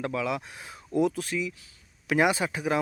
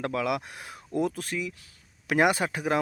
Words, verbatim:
ਵਾਲਾ ਉਹ ਤੁਸੀਂ ਪੰਜਾਹ ਸੱਠ ਗ੍ਰਾਮ